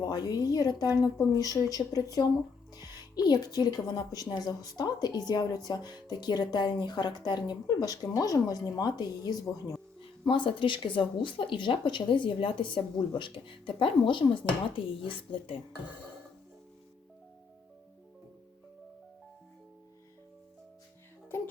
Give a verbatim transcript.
її, ретельно помішуючи при цьому. І як тільки вона почне загустати і з'являться такі ретельні характерні бульбашки, можемо знімати її з вогню. Маса трішки загусла і вже почали з'являтися бульбашки. Тепер можемо знімати її з плити.